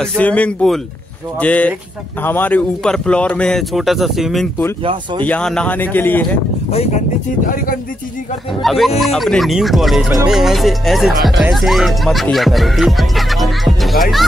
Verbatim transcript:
Swimming pool ये हमारे ऊपर फ्लोर में है, छोटा सा स्विमिंग पूल, यहाँ नहाने के लिए है। गंदी चीज, अरे गंदी चीज ही करते हैं। अबे अपने न्यू कॉलेज में ऐसे ऐसे ऐसे मत किया करो, ठीक।